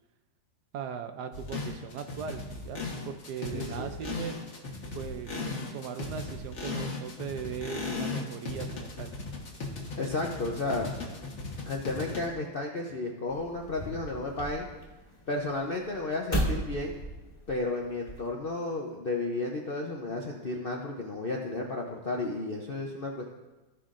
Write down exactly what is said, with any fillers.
a, a tu condición actual, ¿ya? Porque de nada sirve pues tomar una decisión que no, no te dé una mejoría como tal. Exacto, o sea, el tema es que está en que si escojo unas prácticas donde no me paguen, personalmente me voy a sentir bien, pero en mi entorno de vivienda y todo eso me voy a sentir mal porque no voy a tener para aportar, y, y eso es una cuestión